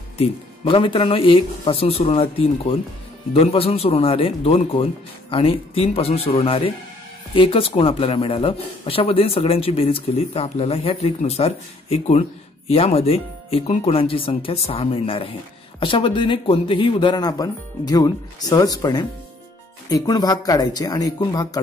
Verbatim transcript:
तीन. बघा मित्रांनो, एक पासून सुरू होणारे तीन कोण, दोन पासून सुरू होणारे दोन कोण आणि तीन पासून सुरू होणारे एकच कोण आपल्याला मिळालं. अशा पद्धतीने सगळ्यांची बेरीज केली तर आपल्याला ह्या ट्रिकनुसार एकूण यामध्ये एकूण कोणांची संख्या सहा मिळणार आहे. अशा पद्धतीने कोणतेही उदाहरण आपण घेऊन सहजपणे एकूण भाग काढायचे आणि एकूण भाग